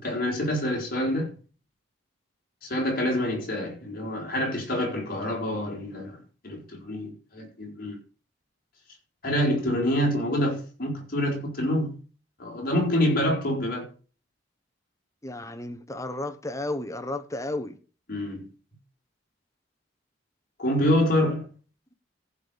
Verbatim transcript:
انا نسيت اسال السؤال ده. السؤال ده كان لازم يتسال، اللي هو حاجه بتشتغل بالكهرباء ولا الكترونيه، حاجات كده. حاجه الكترونيات موجوده في ممكن تقول تحط لون، ده ممكن يبقى لابتوب بقى. يعني انت قربت قوي قربت قوي. امم كمبيوتر